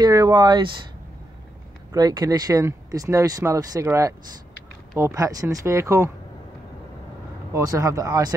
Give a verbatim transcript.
Interior wise, great condition. There's no smell of cigarettes or pets in this vehicle. Also have the I S O